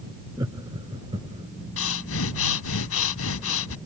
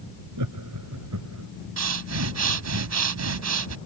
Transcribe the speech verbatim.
(no speech)